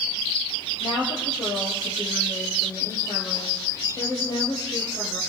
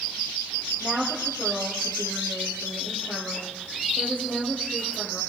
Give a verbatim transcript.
Now that the girl could be removed from the infirmary, there was no retreat for her